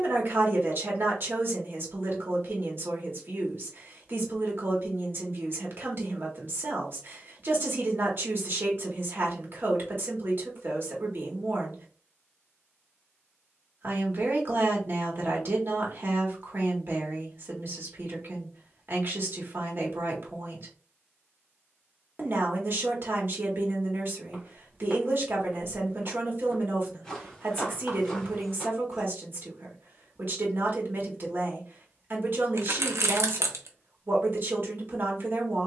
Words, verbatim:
Arkadievich had not chosen his political opinions or his views. These political opinions and views had come to him of themselves, just as he did not choose the shapes of his hat and coat, but simply took those that were being worn. "I am very glad now that I did not have cranberry," said Missus Peterkin, anxious to find a bright point. And now, in the short time she had been in the nursery, the English governess and Matrona Filimonovna had succeeded in putting several questions to her, which did not admit of delay, and which only she could answer. What were the children to put on for their walk?